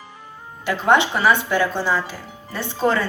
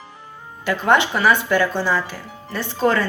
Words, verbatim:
Так важко нас переконати, нескорений